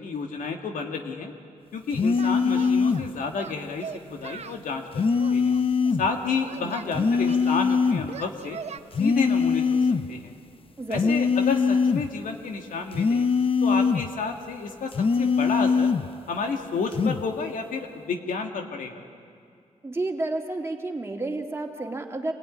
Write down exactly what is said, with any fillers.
योजनाएं तो बन रही हैं क्योंकि इंसान मशीनों से ज्यादा गहराई से खुदाई और जांच कर सकते हैं। साथ ही वहां जाकर इंसान अपने अनुभव से सीधे नमूने चुन सकते हैं। वैसे अगर सच में जीवन के निशान मिले तो आपके हिसाब से इसका सबसे बड़ा असर हमारी सोच पर होगा या फिर विज्ञान पर पड़ेगा? जी, दरअसल देखिए मेरे हिसाब से ना अगर